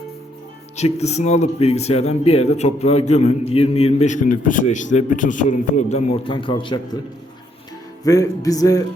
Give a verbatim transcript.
Çıktısını alıp bilgisayardan bir yerde toprağa gömün. yirmi yirmi beş günlük bir süreçte bütün sorun problem ortadan kalkacaktır. Ve bize